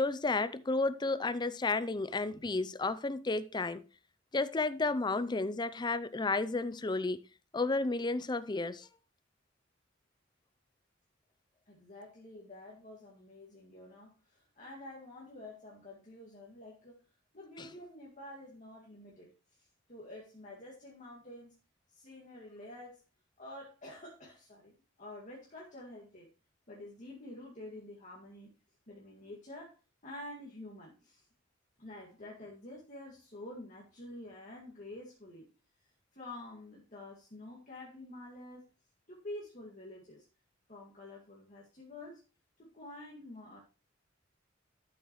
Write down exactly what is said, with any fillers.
shows that growth, understanding, and peace often take time, just like the mountains that have risen slowly over millions of years. Exactly, that was amazing, you know. And I want to add some conclusion like uh, the beauty of Nepal is not limited to its majestic mountains, scenery lakes, or sorry, or rich cultural heritage, but is deeply rooted in the harmony between nature and human life that exists there so naturally and gracefully. From the snow capped Himalayas to peaceful villages, from colorful festivals to quaint mo-